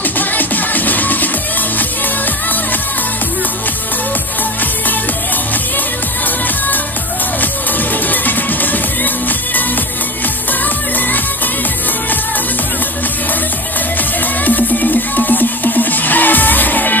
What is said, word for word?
(no speech)